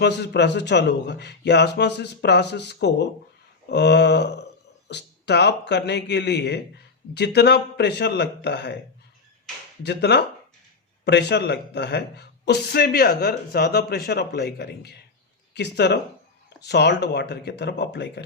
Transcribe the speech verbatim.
Osmosis process चालू होगा। या ऑस्मोसिस प्रोसेस को स्टॉप करने के लिए जितना प्रेशर लगता है जितना प्रेशर लगता है उससे भी अगर ज़्यादा प्रेशर अप्लाई करेंगे, किस तरफ, सॉल्ट वाटर की तरफ अप्लाई करेंगे।